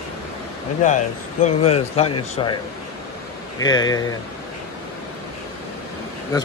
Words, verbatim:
Hey guys, look at this lightning strike. Yeah, yeah, yeah.